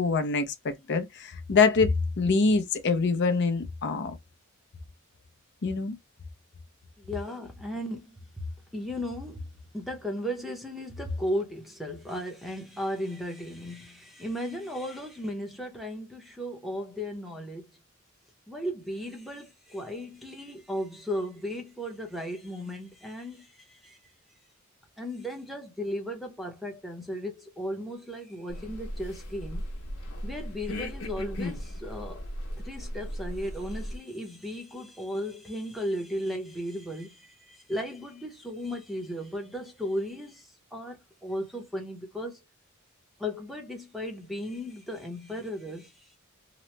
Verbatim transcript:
unexpected that it leads everyone in awe, you know? Yeah, and you know, the conversation is the court itself are, and are entertaining. Imagine all those ministers trying to show off their knowledge while Birbal quietly observe, wait for the right moment, and and then just deliver the perfect answer. It's almost like watching the chess game where Birbal is always uh, three steps ahead. Honestly, if we could all think a little like Birbal, life would be so much easier. But the stories are also funny because Akbar, despite being the emperor,